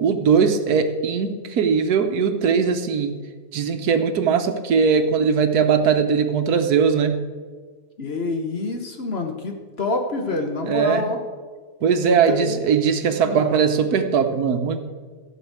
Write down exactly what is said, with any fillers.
O dois é incrível e o três assim, dizem que é muito massa porque é quando ele vai ter a batalha dele contra Zeus, né? Que isso, mano, que top, velho. Na moral, É. ó. Pois é, aí diz, aí diz que essa batalha é super top, mano. Muito